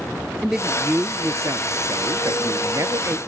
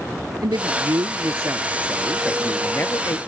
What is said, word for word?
And didn't you yourself say that you never ate